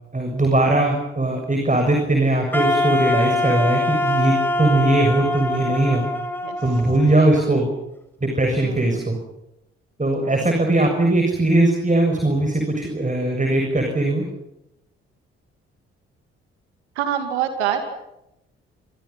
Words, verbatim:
अ, दोबारा अ, एक आदित्य ने आके उसको रियलाइज़ करवाया कि ये तुम ये हो, तुम ये नहीं हो। तुम यस। भूल जाओ इसको, डिप्रेशन फेज़ को। तो ऐसा कभी आपने भी एक्सपीरियंस किया है उस मूवी से कुछ अ, रिलेट करते हुए? हाँ, बहुत बार।